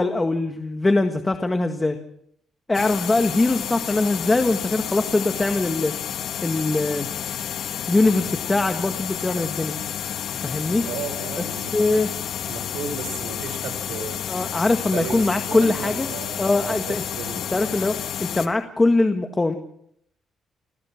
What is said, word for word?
او الفيلنز هتعرف تعملها ازاي. اعرف بقى الهيروز هتعرف تعملها ازاي، وانت كده خلاص تبدا تعمل ال ال اليونيفرس بتاعك بقى، تبدا تعمل الدنيا. فاهمني؟ بس بس مفيش حد عارف لما يكون معاك كل حاجه. اه انت انت عارف ان هو انت معاك كل المقاومات